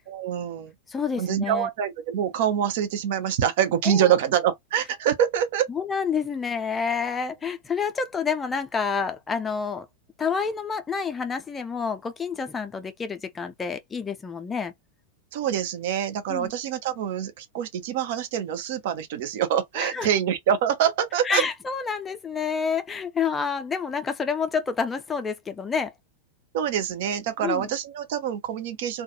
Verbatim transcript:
うーん。そうでもう全然会わすね。ないので、もう顔も忘れてしまいました。ご近所のええ。方の。そうなんですね。それはちょっとでもなんか、あの、たわいのまない話でも、ご近所さんとできる時間っていいですもんね。そうですね。だからうん。私が多分、引っ越して一番話してるのはスーパーの人ですよ。店員の人。そうなんですね。いや、でもなんかそれもちょっと楽しそうですけどね。そうですね。だからうん。私の多分コミュニケーション